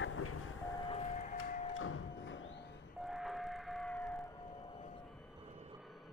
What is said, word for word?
(no speech)